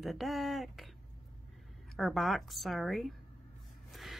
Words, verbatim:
the deck, or box, sorry.